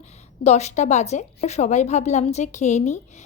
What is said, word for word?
দশটা বাজে, সবাই ভাবলাম যে খেয়ে নিই।